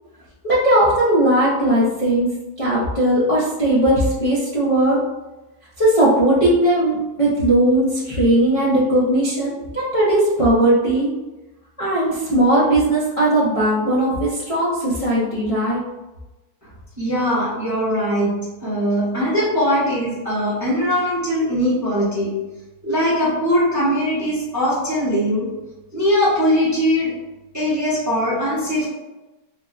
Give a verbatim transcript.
But they often lack license, capital, or stable space to work. So, supporting them with loans, training, and recognition can reduce poverty. And small business are the backbone of a strong society, right? Yeah, you're right. Uh, another point is uh, environmental inequality. Like a poor communities often live near polluted areas or unsafe